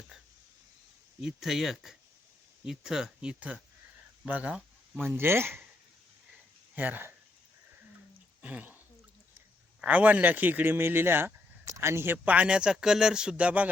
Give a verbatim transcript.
इथं एक, इथं इथं बघा, म्हणजे ह्या आवडल्या खेकडी मेलेल्या. आणि हे पाण्याचा कलर सुद्धा बघा.